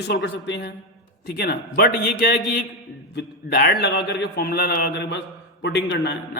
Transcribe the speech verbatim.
Solve कर सकते हैं, ठीक है ना। बट ये क्या है कि एक डायरेक्ट लगा करके फॉर्मूला लगा करके बस पुटिंग करना है ना।